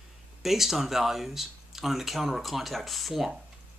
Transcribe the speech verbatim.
based on values on an encounter or contact form.